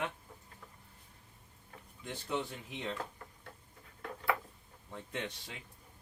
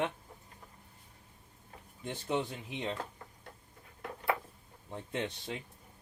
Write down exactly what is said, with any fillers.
This goes in here, like this, see?